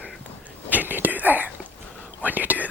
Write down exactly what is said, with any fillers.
Can you do that? When you do